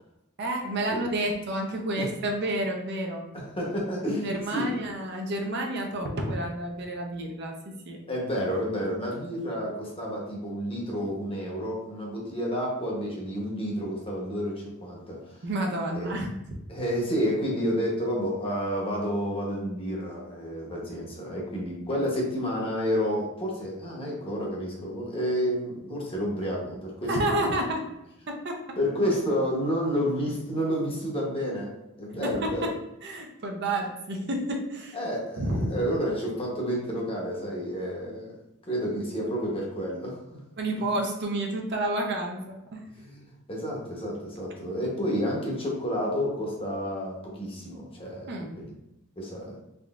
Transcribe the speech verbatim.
Eh, me l'hanno detto anche questo, è vero, è vero. Germania, Germania top per andare a bere la birra, sì, sì. È vero, è vero, una birra costava tipo un litro un euro, una bottiglia d'acqua invece di un litro costava due euro e cinquanta. Madonna. Eh, eh, sì, e quindi ho detto, vabbè, eh, vado, vado in birra, eh, pazienza. E quindi quella settimana ero, forse, ah, ecco, ora capisco, eh, forse ero ubriaco, per questo, per questo non l'ho vis- non l'ho vissuta bene. È vero, è vero. Può darsi. Eh, eh, ora ci ho fatto mente locale, sai, eh, credo che sia proprio per quello. Con i postumi e tutta la vacanza. Esatto, esatto, esatto. E poi anche il cioccolato costa pochissimo, cioè, Mm. vedi, questa